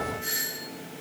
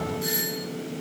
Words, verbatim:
(no speech)